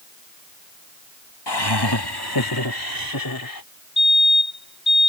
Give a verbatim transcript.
(no speech)